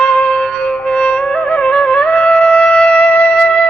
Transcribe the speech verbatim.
(no speech)